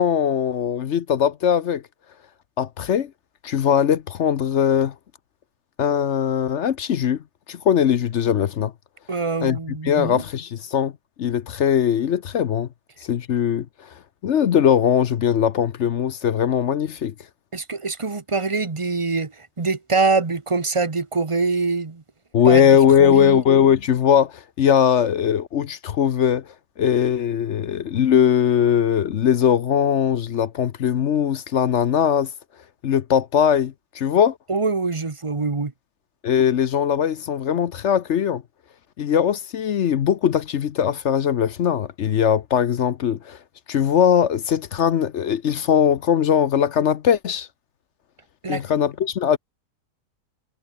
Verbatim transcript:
vite adapté avec. Après, tu vas aller prendre euh, un, un petit jus. Tu connais les jus de Jamlafna. Euh, Un jus bien oui. rafraîchissant. Il est très, il est très bon. C'est du de, de l'orange ou bien de la pamplemousse. C'est vraiment magnifique. Est-ce que, est-ce que vous parlez des, des tables comme ça décorées par Ouais, des ouais, ouais, fruits? ouais, ouais. Tu vois, il y a euh, où tu trouves euh, euh, le, les oranges, la pamplemousse, l'ananas, le papaye. Tu vois? Oh, oui, oui, je vois, oui, oui. Et les gens là-bas, ils sont vraiment très accueillants. Il y a aussi beaucoup d'activités à faire à Jamlefna. Il y a, par exemple, tu vois, cette canne, euh, ils font comme genre la canne à pêche. La, Une canne à pêche, mais avec